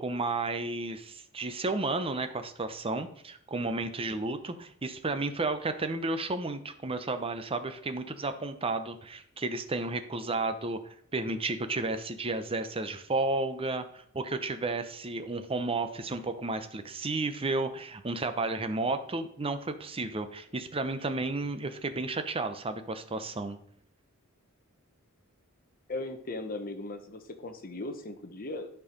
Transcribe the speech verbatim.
com mais de ser humano, né, com a situação, com o momento de luto. Isso pra mim foi algo que até me broxou muito com o meu trabalho, sabe? Eu fiquei muito desapontado que eles tenham recusado permitir que eu tivesse dias extras de folga, ou que eu tivesse um home office um pouco mais flexível, um trabalho remoto. Não foi possível. Isso pra mim também, eu fiquei bem chateado, sabe, com a situação. Eu entendo, amigo, mas você conseguiu cinco dias?